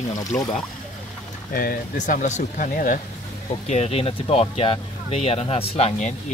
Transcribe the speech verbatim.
och blåbär. Det samlas upp här nere och rinner tillbaka via den här slangen